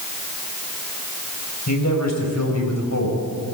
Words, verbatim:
He endeavors to fill me with the Lord.